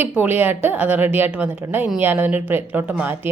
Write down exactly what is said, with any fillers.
പൊളിയായിട്ട് അത് റെഡിയായിട്ട് വന്നിട്ടുണ്ട്. ഇനി ഞാനതിൻ്റെ ഒരു പ്ലേറ്റിലോട്ട് മാറ്റി